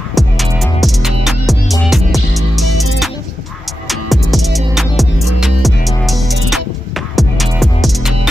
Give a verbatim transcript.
(no speech)